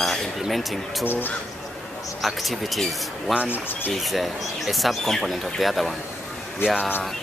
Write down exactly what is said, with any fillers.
uh, implementing two activities. One is uh, a sub-component of the other one. We are